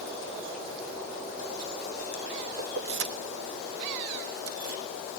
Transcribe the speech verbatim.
(no speech)